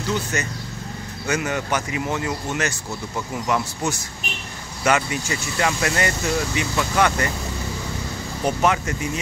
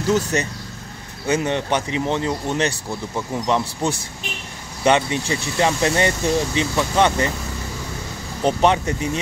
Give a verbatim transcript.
duse în patrimoniul UNESCO, după cum v-am spus. Dar din ce citeam pe net, din păcate, o parte din